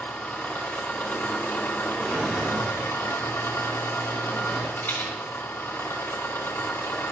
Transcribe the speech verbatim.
(no speech)